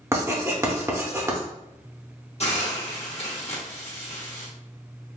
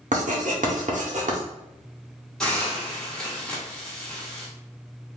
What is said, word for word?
(no speech)